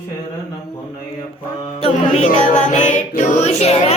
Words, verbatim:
శరణ పొనయప్ప తొమ్మిదవ మెట్టు శరణ